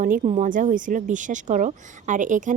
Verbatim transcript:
অনেক মজা হয়েছিল বিশ্বাস করো। আর এখানে